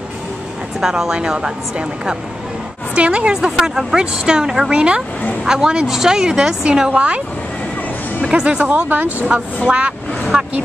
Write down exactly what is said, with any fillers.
That's about all I know about the Stanley Cup. Stanley, here's the front of Bridgestone Arena. I wanted to show you this, you know why? Because there's a whole bunch of flat hockey